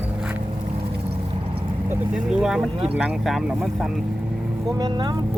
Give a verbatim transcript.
หรือว่ามันกินหลังสามหรอมันสั่นโมเมนต์น้ำ